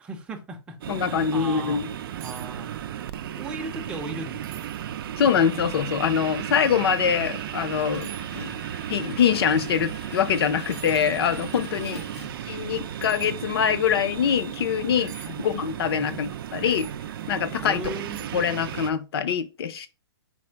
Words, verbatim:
こんな感じに。オイルときはオイル。そうなんですよ、そうそう、あの最後まであのピ, ピンシャンしてるわけじゃなくて、あの本当にいっかげつまえぐらいに急にご飯食べなくなったり、なんか高いとこ来れなくなったりってし